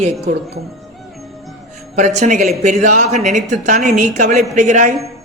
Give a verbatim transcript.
கொடுக்கும். பிரச்சனைகளை பெரிதாக நினைத்துத்தானே நீ கவலைப்படுகிறாய்?